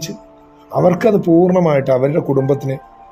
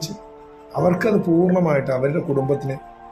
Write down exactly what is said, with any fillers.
അവർക്കത് പൂർണ്ണമായിട്ട് അവരുടെ കുടുംബത്തിന്